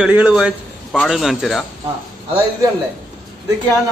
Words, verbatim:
ചെളികൾ പോയ പാടുകൾ കാണിച്ചു തരാം. അതായത് ഇത് കണ്ടേ, ഇതൊക്കെയാണ്